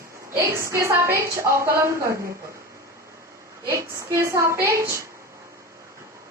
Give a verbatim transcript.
x के सापेक्ष अवकलन करने पर, x के सापेक्ष